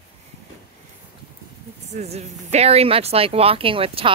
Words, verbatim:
This is very much like walking with Todd.